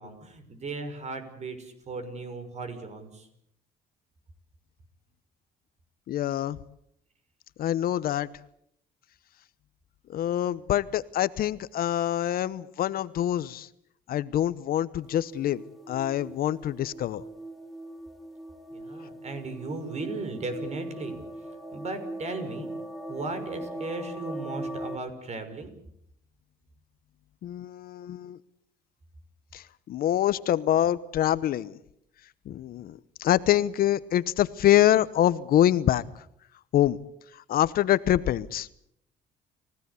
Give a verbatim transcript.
their heart beats for new horizons. Yeah, I know that. Uh, but I think I am one of those. I don't want to just live. I want to discover. Yeah, and you will definitely. But tell me, what scares you most about traveling? Hmm, most about traveling. Hmm, I think uh, it's the fear of going back home after the trip ends.